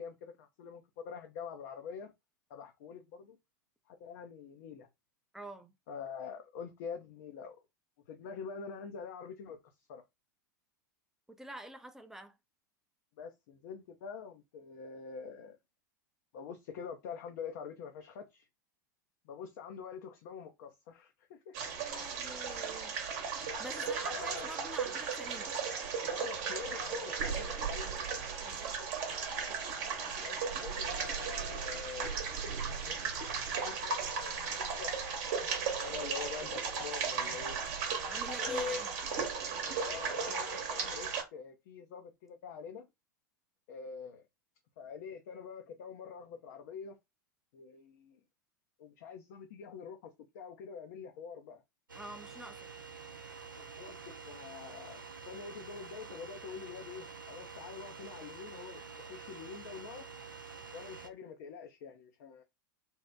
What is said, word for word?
ايام كده كشخصيه ممكن تكون رايح الجامعه بالعربيه، هبقى احكيهولك برضه حاجه يعني نيله. اه فقلت يا دي النيله، وفي دماغي بقى ان انا هنزل الاقي عربيتي متكسره. وطلع ايه اللي حصل بقى؟ بس نزلت بقى قمت آه، ببص كده وبتاع، الحمد لله لقيت عربيتي ما فيهاش خدش. ببص عنده بقى لقيته اكسدامه متكسر. بس صراحة كويس برضه ان عربيتك سليمة. عامل لك ايه يعني؟ في ظابط كده جه علينا، آه، فقلقت انا بقى، كانت اول مره اخبط العربيه و- ومش عايز الظابط يجي ياخد الرخص وبتاع وكده ويعمل لي حوار بقى. اه مش ناقصة. بالظبط. ف فانا لقيت الظابط ده، فبدات اقول للواد ايه، خلاص تعالى بقى هنا على اليمين اهو، خش اليمين ده ونقف، وانا مش هاجري ما تقلقش يعني، مش ه...